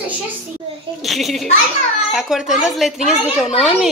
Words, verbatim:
Tá cortando as letrinhas do teu nome?